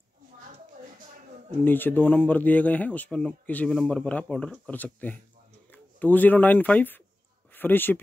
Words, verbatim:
नीचे दो नंबर दिए गए हैं, उस पर किसी भी नंबर पर आप ऑर्डर कर सकते हैं। To zero nine five free shipping.